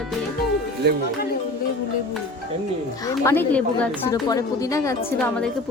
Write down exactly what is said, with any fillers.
লেবু লেবু লেবু অনেক লেবু গাছ ছিল, পরে পুদিনা গাছ ছিল, আমাদেরকে